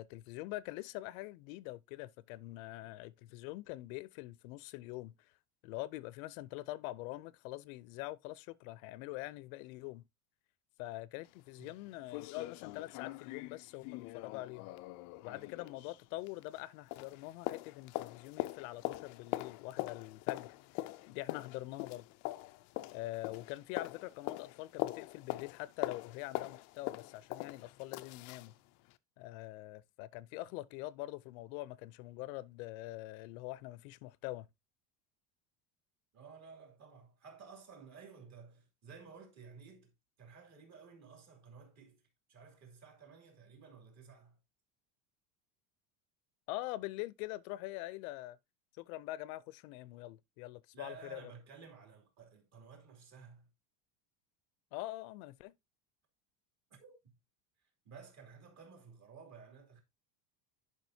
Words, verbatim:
التلفزيون بقى كان لسه بقى حاجة جديدة وكده، فكان آه، التلفزيون كان بيقفل في نص اليوم، اللي هو بيبقى فيه مثلا تلات أربع برامج خلاص بيتذاعوا خلاص، شكرا هيعملوا إيه يعني في باقي اليوم. فكان التلفزيون آه، بص بيقعد مثلا عشان ثلاث ساعات في اليوم حنفي بس هم في اللي بيتفرجوا نوع عليه. آه وبعد كده من الموضوع تطور، ده بقى احنا حضرناها حتة ان التلفزيون يقفل على اتناشر بالليل واحدة الفجر، دي احنا حضرناها برضه. آه وكان في على فكرة قنوات أطفال كانت بتقفل بالليل حتى لو هي عندها محتوى، بس عشان يعني الأطفال لازم يناموا. آه فكان في أخلاقيات برضه في الموضوع، ما كانش مجرد آه اللي هو احنا مفيش محتوى. اه لا لا طبعا، حتى اصلا ايوه انت زي ما قلت يعني ايه. كان حاجه غريبه قوي ان اصلا قنوات تقفل، مش عارف كانت الساعه تمانية تقريبا ولا تسعة. اه بالليل كده تروح هي قايلة شكرا بقى يا جماعة خشوا ناموا، يلا يلا تصبحوا لا على خير لا، يا انا رب. بتكلم على الق- القنوات نفسها. اه اه آه، ما انا فاهم. بس كان حاجه قمه في الغرابه يعني.